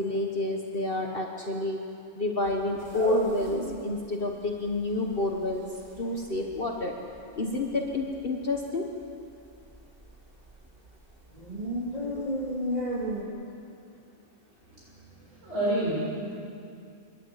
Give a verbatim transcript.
villages, they are actually reviving old wells instead of digging new bore wells to save water. Isn't that in- interesting? अरे